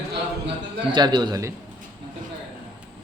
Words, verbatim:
तीन चार दिवस झाले.